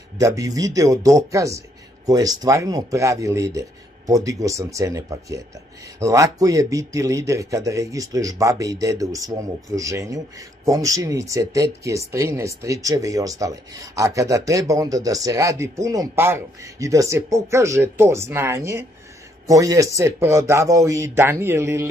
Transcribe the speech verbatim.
Da bi video dokaze koje stvarno pravi lider, podigao sam cene paketa. Lako je biti lider kada registruješ babe i dede u svom okruženju, komšinice, tetke, strine, stričeve i ostale. A kada treba onda da se radi punom parom i da se pokaže to znanje koje se prodavao i Daniel ili